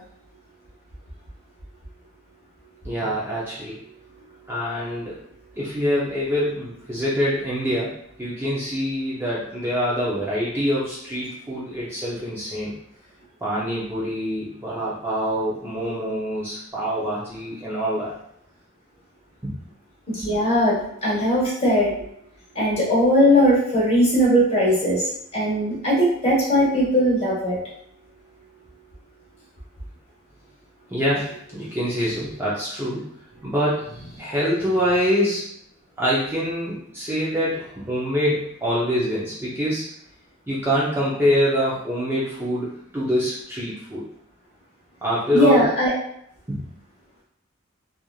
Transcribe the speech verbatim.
Yeah, actually. And if you have ever visited India, you can see that there are the variety of street food itself insane. Pani puri, vada pav, momos, pav bhaji, and all that. Yeah, I love that. And all are for reasonable prices. And I think that's why people love it. Yeah, you can say so. That's true. But health wise, I can say that homemade always wins because you can't compare the homemade food to the street food. After Yeah, all, I